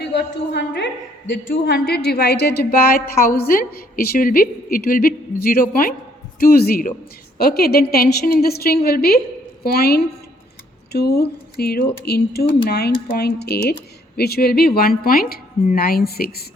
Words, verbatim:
You got two hundred. The two hundred divided by one thousand, it will be it will be zero point two zero. Okay, then tension in the string will be zero point two zero into nine point eight, which will be one point nine six.